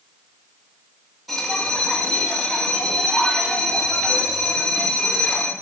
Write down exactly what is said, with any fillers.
(no speech)